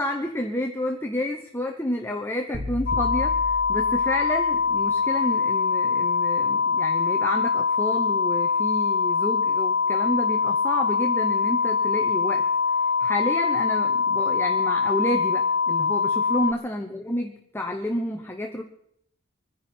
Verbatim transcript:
عندي في البيت وقلت جايز في وقت من الاوقات اكون فاضيه، بس فعلا المشكله ان ان ان يعني ما يبقى عندك اطفال وفي زوج والكلام ده بيبقى صعب جدا ان انت تلاقي وقت. حاليا انا ب- يعني مع اولادي بقى اللي هو بشوف لهم مثلا برامج تعلمهم حاجات